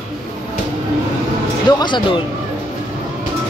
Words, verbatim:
Doon ka sa doon.